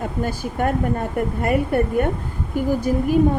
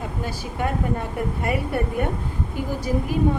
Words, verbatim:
अपना शिकार बनाकर घायल कर दिया कि वो जिंदगी